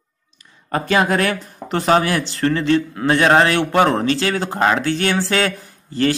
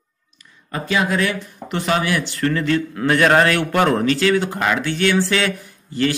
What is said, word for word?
अब क्या करें, तो साहब यहाँ शून्य नजर आ रहे ऊपर और नीचे भी, तो काट दीजिए इनसे। ये